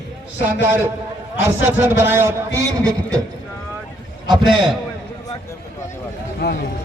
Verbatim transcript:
शानदार अरशद रन बनाए और तीन विकेट अपने